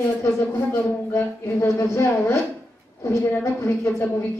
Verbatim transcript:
Bakaza kubungabunga ibibondo byabo kubirera no kubigeza mu